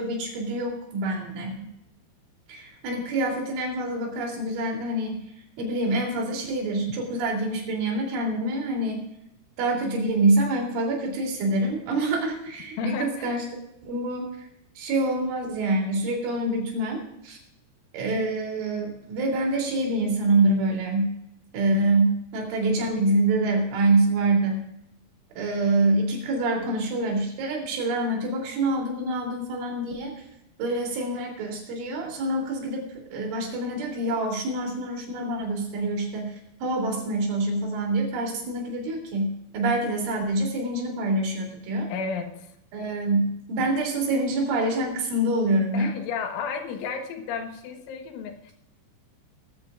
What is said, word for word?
bir içgüdü yok bende. Hani kıyafetine en fazla bakarsın, güzel, hani ne bileyim en fazla şeydir. Çok güzel giymiş birinin yanında kendimi hani daha kötü giyindiysem en fazla kötü hissederim. Ama bir kıskançlık bu şey olmaz yani. Sürekli onu gütmem. Ee, ve ben de şey bir insanımdır böyle. Ee, hatta geçen bir dizide de aynısı vardı. Ee, iki kızlar konuşuyorlar işte. Bir şeyler anlatıyor. Bak şunu aldım, bunu aldım falan diye. Böyle sevinerek gösteriyor. Sonra o kız gidip e, başka birine diyor ki ya şunlar şunlar şunlar bana gösteriyor işte. Hava basmaya çalışıyor falan diyor. Karşısındaki de diyor ki e, belki de sadece sevincini paylaşıyordu diyor. Evet. Ee, ben de işte o sevincini paylaşan kısımda oluyorum ben. Ya aynı, gerçekten bir şey söyleyeyim mi?